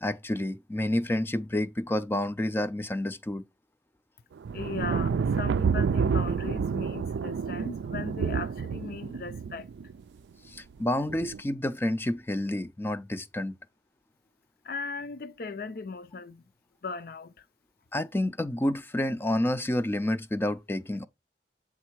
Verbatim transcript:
Actually, many friendship break because boundaries are misunderstood. Yeah, some people think boundaries means distance when they actually mean respect. Boundaries keep the friendship healthy, not distant. And they prevent emotional burnout. I think a good friend honors your limits without taking.